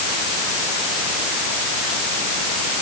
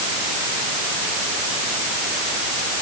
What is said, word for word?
(no speech)